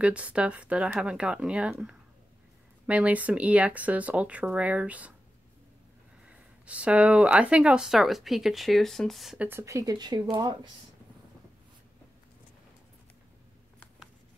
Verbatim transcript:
good stuff that I haven't gotten yet. Mainly some E Xs, ultra rares. So I think I'll start with Pikachu since it's a Pikachu box.